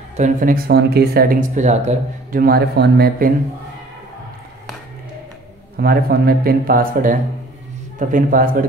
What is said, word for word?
तो Infinix phone की settings पे जाकर जो हमारे फ़ोन में पिन हमारे फ़ोन में पिन पासवर्ड है, तो पिन पासवर्ड